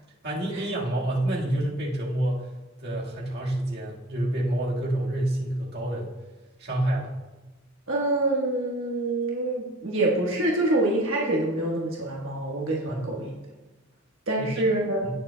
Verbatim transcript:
啊，你你养猫啊，那你就是被折磨的很长时间，就是被猫的各种任性和高冷伤害了。嗯，也不是，就是我一开始就没有那么喜欢猫，我更喜欢狗一点。但嗯，那是